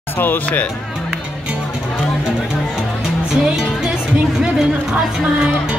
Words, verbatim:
Whole shit. Take this pink ribbon off my